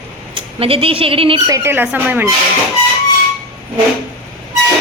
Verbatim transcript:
म्हणजे ती शेगडी नीट पेटेल असं मी म्हणते.